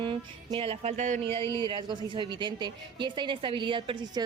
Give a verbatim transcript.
Mira, la falta de unidad y liderazgo se hizo evidente y esta inestabilidad persistió